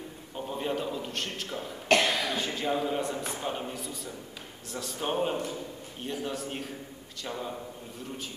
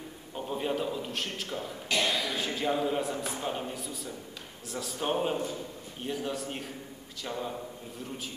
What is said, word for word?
opowiada o duszyczkach, które siedziały razem z Panem Jezusem za stołem i jedna z nich chciała wrócić